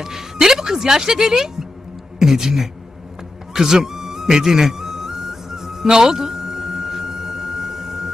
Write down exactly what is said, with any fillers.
Deli bu kız ya, işte deli. Medine. Kızım Medine. Ne oldu?